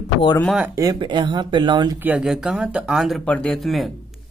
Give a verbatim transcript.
फोरमा ऐप यहाँ पे लॉन्च किया गया, कहाँ? तो आंध्र प्रदेश में।